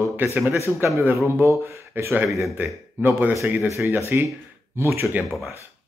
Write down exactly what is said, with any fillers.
Que se merece un cambio de rumbo, eso es evidente. No puede seguir el Sevilla así mucho tiempo más.